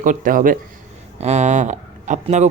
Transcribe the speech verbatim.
করতে হবে আপনার